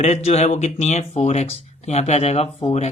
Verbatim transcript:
Average जो है वो कितनी है फोर एक्स, तो यहाँ पे आ जाएगा फोर एक्स।